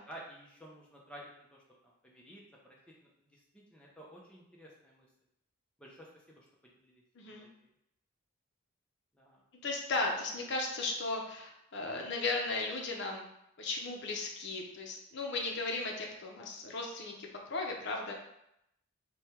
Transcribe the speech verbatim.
Да, и еще нужно тратить на то, чтобы там помириться, простить. Вот действительно, это очень интересная мысль. Большое спасибо, что поделились Мгм. этой. Да. Ну, то есть, да, то есть мне кажется, что, э, наверное, люди нам почему близки? То есть, ну, мы не говорим о тех, кто у нас родственники по крови, правда?